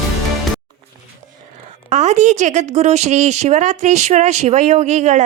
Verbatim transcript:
Adi Jagadguru Shri Shivaratrishwara ಶಿವಯೋಗಿಗಳ